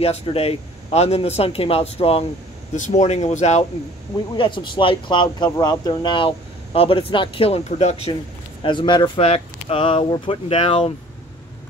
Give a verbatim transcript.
yesterday, uh, and then the sun came out strong this morning and was out, and we, we got some slight cloud cover out there now, uh, but it's not killing production. As a matter of fact, uh, we're putting down